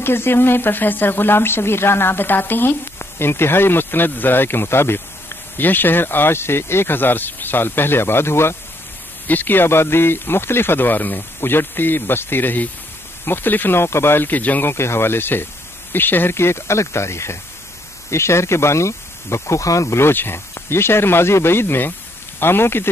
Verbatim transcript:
के ज़िम्मे प्रोफेसर गुलाम शबीर राना बताते हैं, इंतहाई मुस्तनद ज़राए के मुताबिक यह शहर आज से एक हजार साल पहले आबाद हुआ। इसकी आबादी मुख्तलिफ अदवार में उजड़ती बसती रही। मुख्तलिफ नौ कबाइल की जंगों के हवाले से इस शहर की एक अलग तारीख है। इस शहर के बानी बख्खू खान बलोच हैं। ये शहर माजी बईद में आमों की